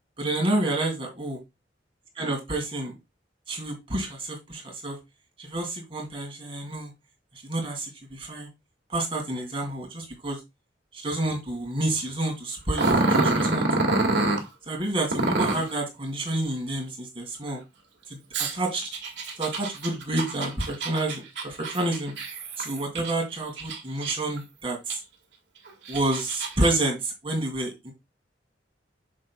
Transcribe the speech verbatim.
But then I now realized that, oh, this kind of person, she will push herself, push herself. She felt sick one time. She said, I know, she's not that sick, she'll be fine. Passed out in exam hall just because she doesn't want to miss, she doesn't want to spoil the future, she doesn't want to. So I believe that some people have that conditioning in them since they're small to attach to attach good grades and perfectionism, perfectionism to whatever childhood emotion that was present when they were in